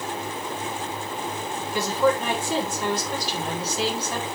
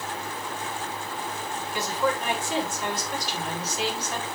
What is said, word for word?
It was a fortnight since I was questioned on the same subject.